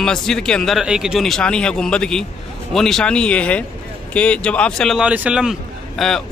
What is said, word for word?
मस्जिद के अंदर एक जो निशानी है गुंबद की, वो निशानी ये है कि जब आप सल्लल्लाहु अलैहि वसल्लम